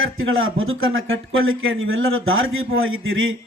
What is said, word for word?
ವಿದ್ಯಾರ್ಥಿಗಳ ಬದುಕನ್ನ ಕಟ್ಟಿಕೊಳ್ಳಿಕ್ಕೆ ನೀವೆಲ್ಲರೂ ದಾರಿದೀಪವಾಗಿದ್ದೀರಿ.